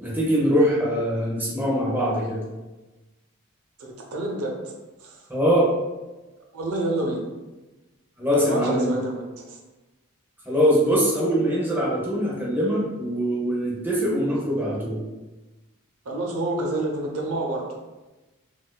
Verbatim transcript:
ما تيجي نروح آه، نسمعه مع بعض كده. انت بتتكلم جد؟ اه. والله يلا بينا. انا خلاص يا بعشق معلم. سبايدر مان اساسا. خلاص بص، اول ما ينزل على طول هكلمك و... ونتفق ونخرج على طول. خلاص، وهو كذلك ونتجمعوا برضه.